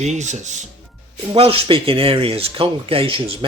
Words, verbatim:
Jesus. In Welsh-speaking areas, congregations